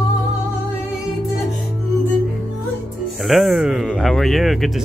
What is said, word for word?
Hello, how are you? Good to see you.